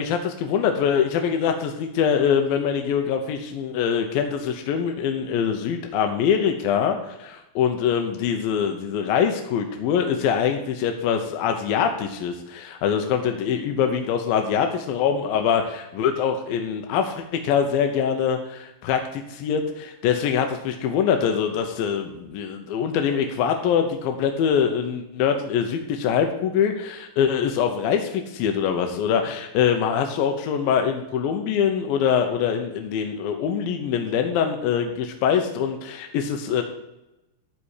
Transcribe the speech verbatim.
Ich habe das gewundert, weil ich habe ja gesagt, das liegt ja, äh, wenn meine geografischen äh, Kenntnisse stimmen, in äh, Südamerika. Und ähm, diese, diese Reiskultur ist ja eigentlich etwas Asiatisches. Also es kommt ja eh überwiegend aus dem asiatischen Raum, aber wird auch in Afrika sehr gerne praktiziert. Deswegen hat es mich gewundert, also dass äh, unter dem Äquator die komplette äh, nörd äh, südliche Halbkugel äh, ist auf Reis fixiert oder was? Oder äh, hast du auch schon mal in Kolumbien oder, oder in, in den äh, umliegenden Ländern äh, gespeist und ist es äh,